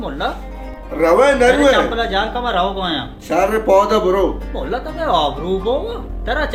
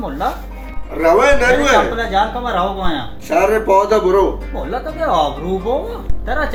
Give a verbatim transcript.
मोहल्ला रवे नरवे कंपला जान का मैं रहो को आया सारे पौधा ब्रो मोहल्ला तो के आबरू बो तेरा